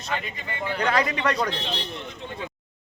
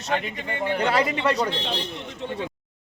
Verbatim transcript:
Identify করা যায়।